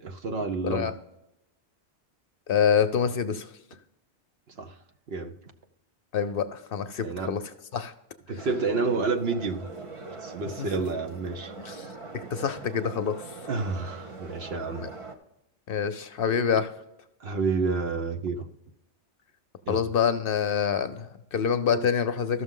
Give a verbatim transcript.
اختراع اللمبة. اختراع. آه، توماس اديسون. صح جامد. طيب بقى انا اي كسبت نعم. خلاص، اكتسحت. انت كسبت، اي نعم، هو قلب ميديوم. بس بس يلا يا عم ماشي. اكتسحت كده خلاص. ماشي يا عم. ماشي حبيبي يا احمد. حبيبي يا كيرو. خلاص يلا. بقى ن- نكلمك بقى تاني، نروح اذاكر